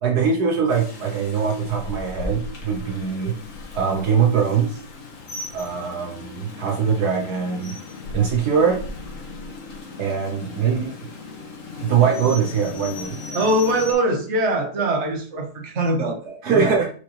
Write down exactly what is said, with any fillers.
Like the H B O shows like like I know off the top of my head would be um, Game of Thrones, um, House of the Dragon, Insecure, and maybe The White Lotus. Yeah, White Lotus. Oh, The White Lotus. Yeah, duh. I just I forgot about that. Yeah.